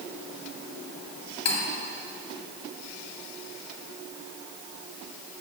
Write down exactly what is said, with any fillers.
(no speech)